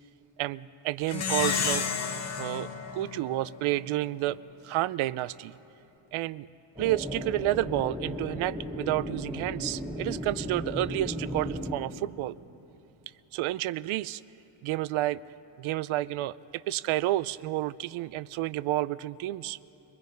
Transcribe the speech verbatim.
Um, a game called you know, uh, Kuchu was played during the Han Dynasty, and players ticketed a leather ball into a net without using hands. It is considered the earliest recorded form of football. So ancient Greece, games like games like you know Episkairos involved kicking and throwing a ball between teams.